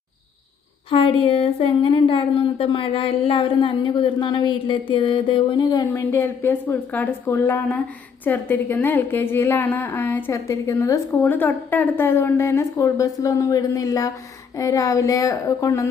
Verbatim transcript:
Hi dears, എങ്ങനെ ഉണ്ടായിരുന്നു ഇന്നത്തെ മഴ? എല്ലാവരും നനഞ്ഞു കുതിർന്നാണ് വീട്ടിലെത്തിയത്. ദേവുവിന് ഗവൺമെൻറ് എൽ പി എസ് പുൽക്കാട് സ്കൂളിലാണ് ചേർത്തിരിക്കുന്നത്. എൽ കെ ജിയിലാണ് ചേർത്തിരിക്കുന്നത്. സ്കൂൾ തൊട്ടടുത്തായതുകൊണ്ട് തന്നെ സ്കൂൾ ബസ്സിലൊന്നും വിടുന്നില്ല. രാവിലെ കൊണ്ടുവന്ന്